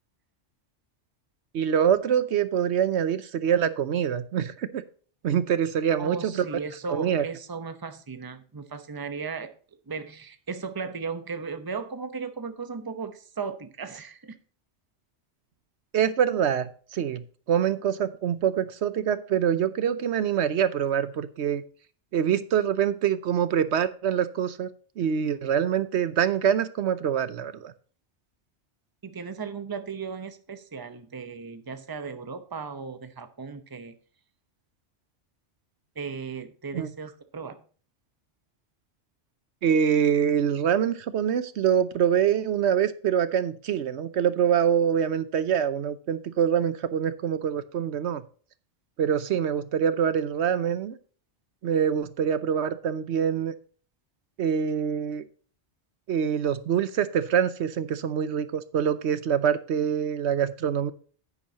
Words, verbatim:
Y lo otro que podría añadir sería la comida. Me interesaría Oh, mucho probar sí, la eso, comida. eso me fascina. Me fascinaría ver esos platillos, aunque ve- veo como que yo comen cosas un poco exóticas. Es verdad, sí, comen cosas un poco exóticas, pero yo creo que me animaría a probar porque he visto de repente cómo preparan las cosas y realmente dan ganas como de probar, la verdad. ¿Y tienes algún platillo en especial de, ya sea de Europa o de Japón, que te, te deseos de probar? Eh, el ramen japonés lo probé una vez, pero acá en Chile. Nunca lo he probado, obviamente, allá. Un auténtico ramen japonés como corresponde, no. Pero sí, me gustaría probar el ramen. Me gustaría probar también eh, eh, los dulces de Francia, dicen que son muy ricos. Todo lo que es la parte, la gastronomía